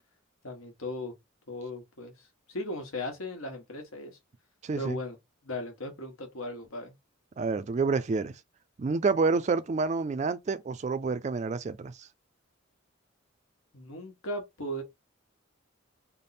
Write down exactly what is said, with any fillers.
También todo, todo, pues, sí, como se hace en las empresas y eso. Sí, Pero sí. bueno, dale, entonces pregunta tú algo, para ver. A ver, ¿tú qué prefieres? ¿Nunca poder usar tu mano dominante o solo poder caminar hacia atrás? Nunca poder,